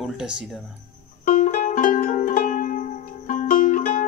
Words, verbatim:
उल्टा सीधा ना।